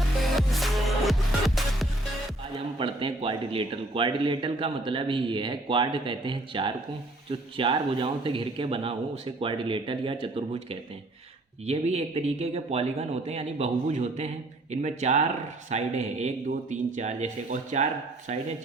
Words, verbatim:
आज हम पढ़ते हैं क्वाड्रिलेटरल। क्वाड्रिलेटरल का मतलब ही ये है, क्वाड कहते हैं चार को, जो चार भुजाओं से घिर के बना हो उसे क्वाड्रिलेटरल या चतुर्भुज कहते हैं। ये भी एक तरीके के पॉलीगन होते हैं, यानी बहुभुज होते हैं। इनमें चार साइडें हैं, एक दो तीन चार जैसे, और चार साइडें